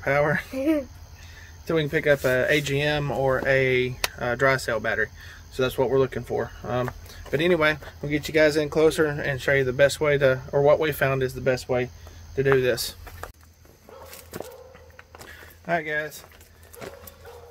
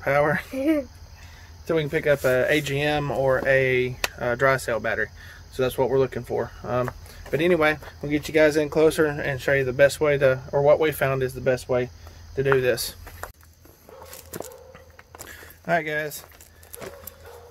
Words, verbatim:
power so we can pick up a A G M or a uh, dry cell battery. So that's what we're looking for. Um, but anyway, we'll get you guys in closer and show you the best way to, or what we found is the best way to do this. All right, guys.